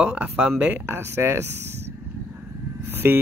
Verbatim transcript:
Affirm B, access, fee.